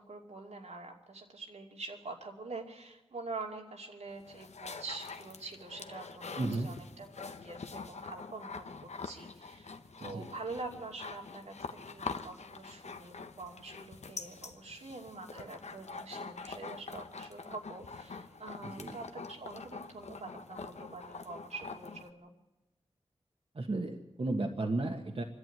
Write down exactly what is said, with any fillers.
করে বললেন। আর আপনার সাথে আসলে এই বিষয়ে কথা বলে মনের অনেক আসলে যে বুঝগুলো ছিল সেটা মনে হু, হচ্ছে হু। যে অনেকটা কমে গিয়েছে এবং হালকা অনুভব করছি। তো জি। ভালো লাগলো আসলে আপনার কাছ থেকে এই কথাগুলো শুনে এবং পরামর্শগুলো পেয়ে। অবশ্যই আমি মাথায় রাখবো এবং সে অনুসারে আসলে অগ্রসর হব। আ তো আপনাকে আসলে অনেক, অনেক ধন্যবাদ আপনার মূল্যবান এই পরামর্শগুলোর জন্য। আসলে কোনো ব্যাপার না। এটা